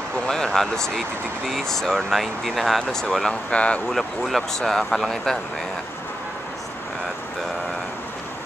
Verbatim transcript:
Po ngayon halos eighty degrees or ninety na halos, eh, walang kaulap-ulap sa kalangitan. Ayan. At uh,